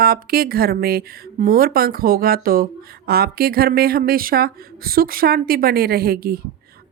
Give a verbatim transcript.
आपके घर में मोर पंख होगा तो आपके घर में हमेशा सुख शांति बनी रहेगी